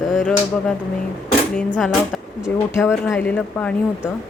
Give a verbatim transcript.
तर बघा तुम्ही क्लीन झाला होता. जे ओठ्यावर राहिलेलं पाणी होतं